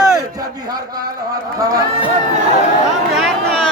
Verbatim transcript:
बिहार का